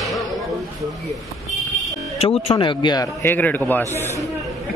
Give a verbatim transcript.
चौदह सौ ने अगियार ए ग्रेड कपास।